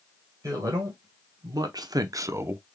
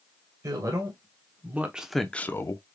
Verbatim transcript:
Hell, I don't much think so.